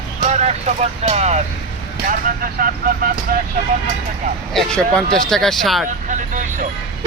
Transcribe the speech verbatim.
একশো পঞ্চাশ টাকা ষাট।